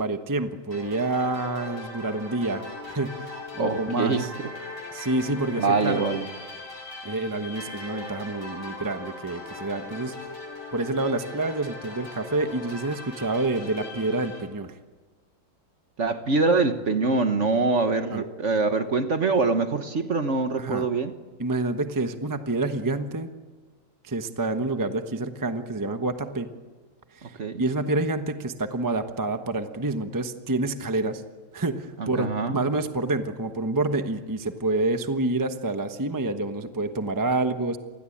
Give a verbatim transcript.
varios tiempo, podría durar un día o okay. más. Sí, sí, porque vale, claro, vale. el avión es, es una ventaja muy, muy grande que, que se da. Entonces, por ese lado las playas, el tour del café, y yo sí he escuchado de, de la Piedra del Peñol. La Piedra del Peñón, no, a ver, Ajá. eh, a ver, cuéntame, o a lo mejor sí, pero no recuerdo Ajá. bien. Imagínate que es una piedra gigante que está en un lugar de aquí cercano que se llama Guatapé, Ok, y es una piedra gigante que está como adaptada para el turismo, entonces tiene escaleras por, ajá, más o menos por dentro, como por un borde, y, y se puede subir hasta la cima y allá uno se puede tomar algo,